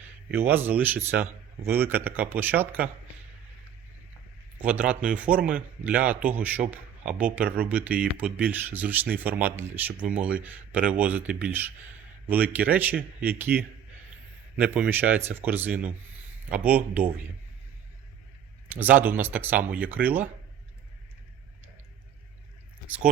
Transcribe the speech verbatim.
І у вас залишиться велика така площадка квадратної форми для того, щоб або переробити її під більш зручний формат, щоб ви могли перевозити більш великі речі, які не поміщаються в корзину, або довгі. Ззаду у нас так само є крила.